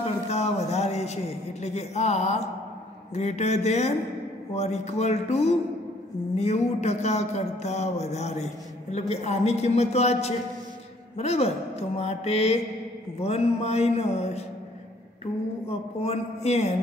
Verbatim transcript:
કરતાં વધારે છે એટલે કે આ greater than or equal to નેવું ટકા કરતાં વધારે એટલે કે આની કિંમત તો આ જ છે બરાબર તો માટે one minus two upon N